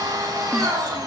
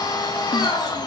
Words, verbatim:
(no speech)